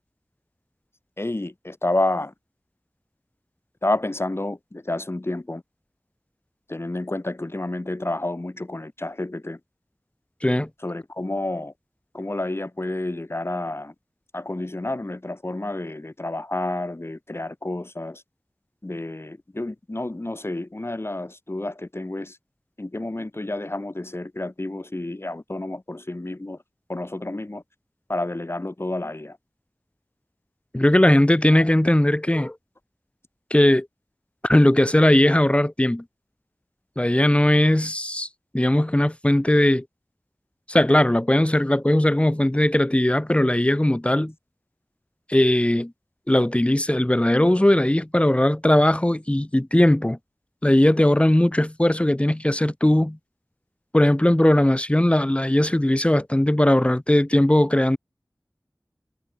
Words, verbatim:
Hey, estaba, estaba pensando desde hace un tiempo, teniendo en cuenta que últimamente he trabajado mucho con el chat G P T, Sí, sobre cómo, cómo la I A puede llegar a, a condicionar nuestra forma de, de trabajar, de crear cosas, de, yo no, no sé, una de las dudas que tengo es en qué momento ya dejamos de ser creativos y autónomos por sí mismos, por nosotros mismos, para delegarlo todo a la I A. creo que la gente tiene que entender que, que lo que hace la I A es ahorrar tiempo. La I A no es, digamos que una fuente de, o sea, claro, la pueden usar, la puedes usar como fuente de creatividad, pero la I A como tal, eh, la utiliza, el verdadero uso de la I A es para ahorrar trabajo y, y tiempo. La I A te ahorra mucho esfuerzo que tienes que hacer tú. Por ejemplo, en programación, la, la I A se utiliza bastante para ahorrarte tiempo creando